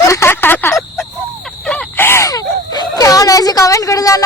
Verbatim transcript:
কেমন হয়েছে কমেন্ট করে জানাও।